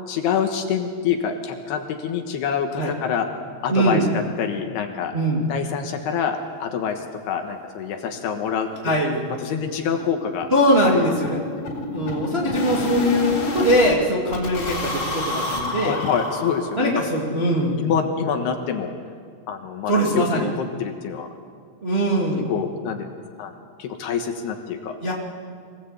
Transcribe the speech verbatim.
違う視点っていうか、客観的に違うはい。方からアドバイスだっうん。たり、なんか、うん。第三者からアドバイスとか、なんかそういう優しさをもらうって、はい。また全然違う効果がそうなんですよね。うん、おそらく自分はそういうことで、そう感銘を受けた出来事だったので、はいはい、そうですよね。ま、何かそううん。今今んなっても、あの、まだそうです、まさに。記憶に残ってるっていうのは、うーん。結構、なんで、あの、結構大切なっていうかいや